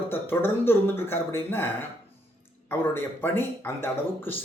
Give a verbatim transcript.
தொடர்ந்து இருந்துட்டு இருக்கார் அப்படின்னா அவருடைய பணி அந்த அளவுக்கு